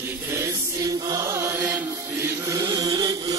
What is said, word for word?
Kesin alem bir